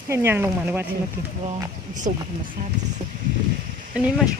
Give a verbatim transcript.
เห็นยังลงมาในวัดที่เมื่อกี้ลองสูงธรรมชาติอันนี้มา